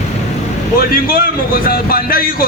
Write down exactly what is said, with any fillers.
Olingo mo ko za banda iko